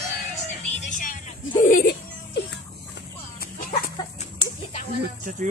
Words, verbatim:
Dito siya.